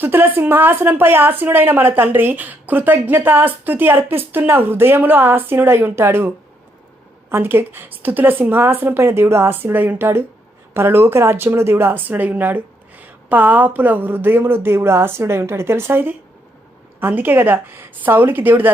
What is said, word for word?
స్తుతుల సింహాసనంపై ఆసీనుడైన మన తండ్రి కృతజ్ఞతాస్తుతి అర్పిస్తున్న హృదయములో ఆసీనుడై ఉంటాడు. అందుకే స్తుతుల సింహాసనం పైన దేవుడు ఆసీనుడై ఉంటాడు. పరలోక రాజ్యంలో దేవుడు ఆసీనుడై ఉన్నాడు. పాపుల హృదయంలో దేవుడు ఆసీనుడై ఉంటాడు. తెలుసా ఇది? అందుకే కదా సౌలుకి దేవుడు